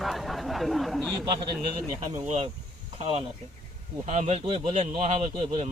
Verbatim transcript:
ઈ પાછા નજર ની સામે ઓલા ખાવાના છે. તું સાંભળ તોય ભલે, ન સાંભળ તોય ભલે.